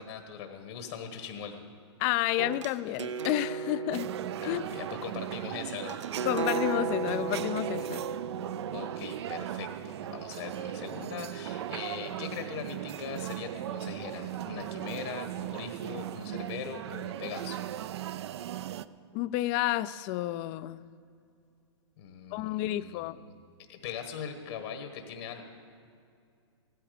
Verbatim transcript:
tu dragón. Me gusta mucho Chimuelo. Ay, a mí también. Ya pues compartimos esa, ¿no? Compartimos esa, compartimos esa. Ok, perfecto. Vamos a ver una segunda. Eh, ¿Qué criatura mítica sería tu consejera? ¿Una quimera, un grifo, un cerbero, un pegaso? Un pegaso. Mm, un grifo. Pegaso es el caballo que tiene alas.